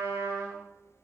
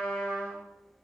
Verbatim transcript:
(no speech)